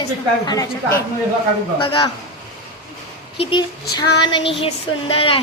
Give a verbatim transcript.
बघा किती छान आणि हे सुंदर आहे.